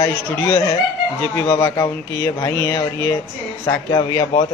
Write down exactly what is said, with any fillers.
studio है JP बाबा का, उनके ये भाई हैं और ये साक्या भैया बहुत